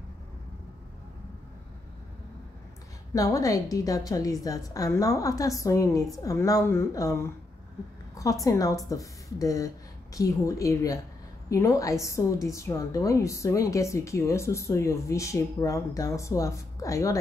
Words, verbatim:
Now what I did actually is that I'm now, after sewing it, I'm now um cutting out the the keyhole area. You know, I sew this round. Then when you sew, when you get to the keyhole, you also sew your V shape round down. So I've I got